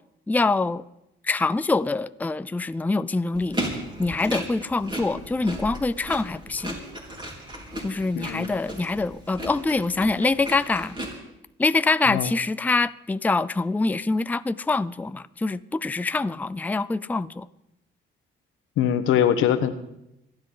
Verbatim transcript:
要长久地呃，就是能有竞争力，你还得会创作，就是你光会唱还不行。就是你还得你还得呃，哦，对，我想起来 Lady Gaga，Lady Gaga 其哦。实她比较成功，也是因为她会创作嘛，就是不只是唱得好，你还要会创作。嗯，对，我觉得可